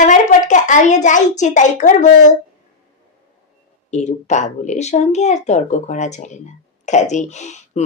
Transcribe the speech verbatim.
আমার পটকা আমি যা ইচ্ছে তাই করব। এরূপ পাগলের সঙ্গে আর তর্ক করা চলে না, কাজেই